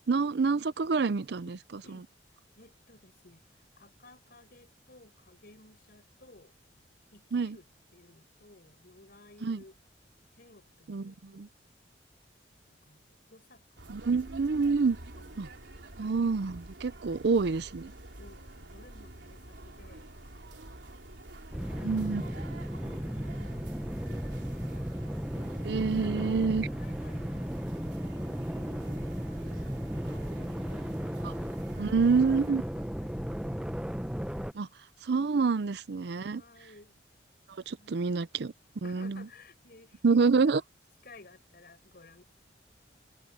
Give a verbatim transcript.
な、何作ぐらい見たんですか、その。えっとですね、赤影と影武者と生はい。きるっていうのと野良はい。犬、天うん。空、ごさくかな。うん。うん。あ、ああ、結構多いですね。うん、どれも名作で、うん。何回も見ました。えー、あ、うーん。あ、そうなんですね。はい。あ、ちょっと見なきゃ。うん。ね、あの機会があったらご覧ください。